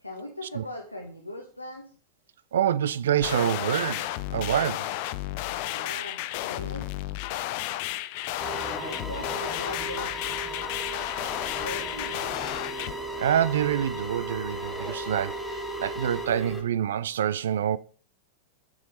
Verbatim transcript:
Oh, those guys are weird. Are wild. Ah, they really do. They really do. It's like, like they're tiny green monsters, you know.